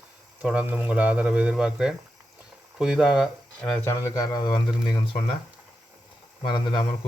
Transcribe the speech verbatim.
தொடர்ந்து உங்கள் ஆதரவை எதிர்பார்க்கிறேன். புதிதாக எனது சேனலுக்காக வந்திருந்தீங்கன்னு சொன்னால் மறந்துடாமல்